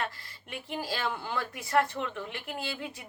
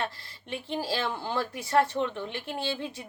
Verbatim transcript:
लेकिन पीछा छोड़ दो, लेकिन ये भी